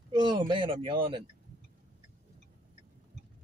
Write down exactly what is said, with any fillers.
Oh man, I'm yawning.